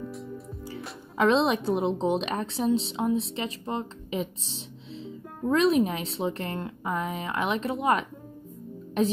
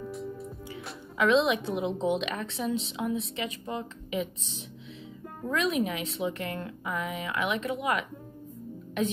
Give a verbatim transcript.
I really like the little gold accents on the sketchbook. It's really nice looking. I, I like it a lot.